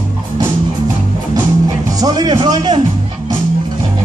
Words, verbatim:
So, liebe Freunde,